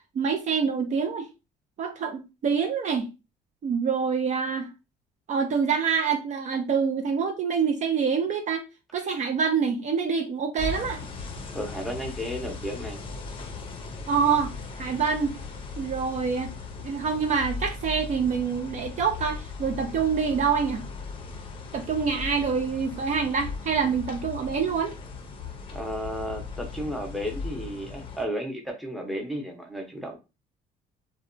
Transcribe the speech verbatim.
mấy xe nổi tiếng này, có Thuận Tiến này, rồi à, ở từ Gia Lai à, à, từ thành phố Hồ Chí Minh thì xe gì em biết ta, có xe Hải Vân này, em thấy đi cũng ok lắm ạ. Ở Hải Vân anh thấy nổi tiếng này. Ờ Hải Vân rồi không, nhưng mà chắc xe thì mình để chốt thôi, rồi tập trung đi đâu anh ạ? À? Tập trung nhà ai rồi khởi hành ta, hay là mình tập trung ở bến luôn? À, tập trung ở bến thì ở anh nghĩ tập trung ở bến đi để mọi người chủ động.